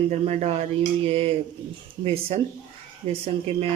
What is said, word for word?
अंदर मैं डाल रही हूँ ये बेसन बेसन के मैं